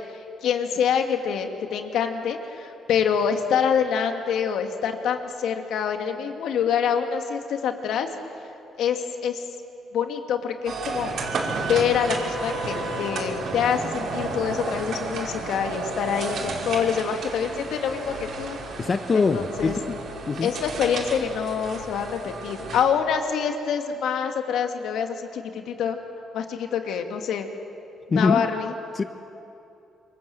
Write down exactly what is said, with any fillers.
quien sea que te, que te encante, pero estar adelante o estar tan cerca o en el mismo lugar, aún así estés atrás, es, es bonito porque es como ver a la persona que, que te hace sentir todo eso a través de su música y estar ahí con todos los demás que también sienten lo mismo que tú. Exacto. Entonces, uh-huh. es una experiencia que no se va a repetir. Aún así estés más atrás y lo veas así chiquititito, más chiquito que, no sé, una Barbie. Sí.